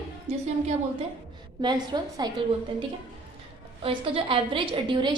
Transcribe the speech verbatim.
जिसे हम क्या बोलते हैं, मेंस्ट्रुअल साइकिल बोलते हैं, ठीक है। और इसका जो एवरेज ड्यूरेशन